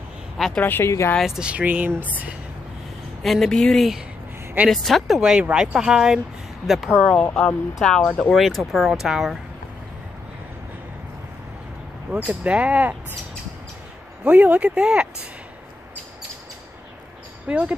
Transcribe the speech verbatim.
after I show you guys the streams and the beauty. And it's tucked away right behind the Pearl um, Tower, the Oriental Pearl Tower. Look at that. Will you look at that? Will you look at